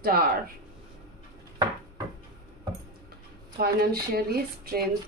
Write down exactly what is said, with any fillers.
Star. Financially strength